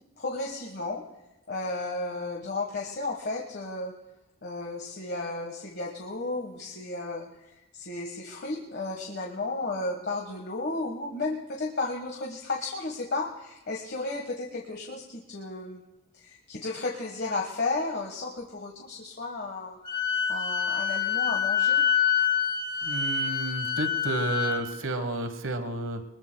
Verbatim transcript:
progressivement euh, de remplacer en fait euh, euh, ces, euh, ces gâteaux ou ces, euh, ces, ces fruits euh, finalement euh, par de l'eau ou même peut-être par une autre distraction, je ne sais pas. Est-ce qu'il y aurait peut-être quelque chose qui te, qui te ferait plaisir à faire sans que pour autant ce soit un, un, un aliment à manger? Mmh, peut-être euh, faire, faire euh...